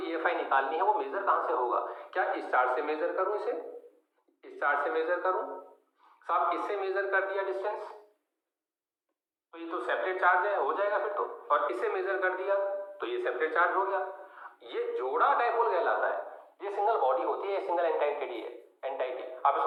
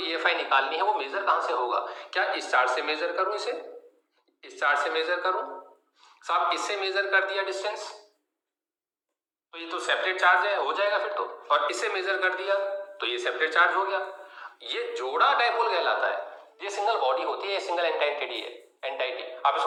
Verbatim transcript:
E F I निकालनी है वो मेजर कहां से होगा? क्या इस चार्ट से मेजर करूं, इसे इस चार्ट से मेजर करूं? साहब इससे मेजर कर दिया डिस्टेंस तो ये तो सेपरेट चार्ज है, हो जाएगा फिर तो, और इससे मेजर कर दिया तो ये सेपरेट चार्ज हो गया। ये जोड़ा डायपोल कहलाता है। ये सिंगल बॉडी होती है, ये सिंगल एंटाइटी है एंटाइटी आप